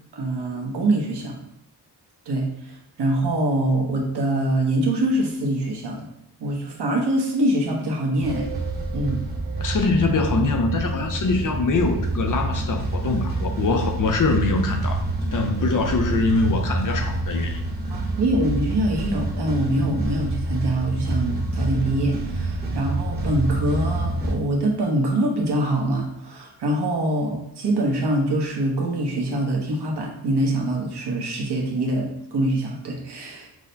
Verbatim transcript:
嗯，公立学校，对。然后我的研究生是私立学校的，我反而觉得私立学校比较好念。嗯。私立学校比较好念嘛，但是好像私立学校没有这个拉莫斯的活动吧？我我好我是没有看到，但不知道是不是因为我看的比较少的原因。也有，我们学校也有，但我没有没有去参加，我就想早点毕业。然后本科，我的本科比较好嘛，然后基本上就是公立学校的天花板，你能想到的就是世界第一的公立学校，对。